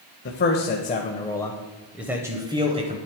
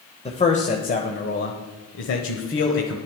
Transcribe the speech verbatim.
The first, said Savonarola, is that you feel a